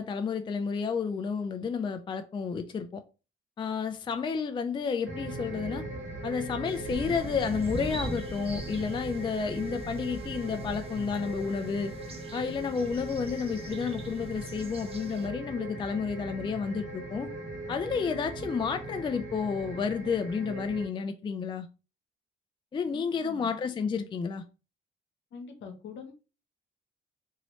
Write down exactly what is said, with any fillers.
தலைமுறை தலைமுறையா ஒரு உணவு வந்து நம்ம பழக்கம் வச்சிருப்போம். ஆ சமையல் வந்து எப்படி சொல்றதுன்னா, அந்த சமையல் செய்றது அந்த முறையாகட்டும், இல்லன்னா இந்த இந்த பண்டிகைக்கு இந்த பழக்கம் தான் நம்ம உணவு. ஆ இல்ல நம்ம உணவு வந்து நம்ம இப்படிதான் நம்ம குடும்பத்தில செய்வோம் அப்படின்ற மாரி நம்மளுக்கு தலைமுறை தலைமுறையா வந்துட்டுருக்கும். அதுல ஏதாச்சும் மாற்றங்கள் இப்போ வருது அப்படின்ற மாரி நீங்க நினைக்கிறீங்களா? இல்ல நீங்க எதுவும் ஆமா. மாற்றம் செஞ்சிருக்கீங்களா? கண்டிப்பா. குடும்